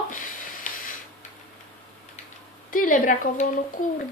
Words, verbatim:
Tyle brakowało, no kurde.